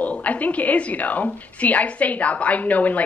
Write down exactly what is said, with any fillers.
I think it is, you know. See, I say that, but I know in like